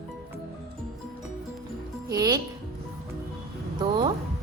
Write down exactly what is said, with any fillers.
एक दो